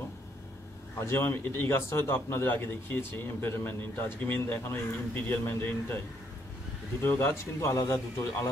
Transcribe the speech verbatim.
আর যেমন আমি এই গাছটা হয়তো আপনাদের আগে দেখিয়েছি এম্পেরিয়াল ম্যান্ডারিনটা, আজকে মেন দেখানো ইম্পিরিয়াল ম্যান্ডারিনটাই। দুটো গাছ কিন্তু আলাদা, দুটো আলাদা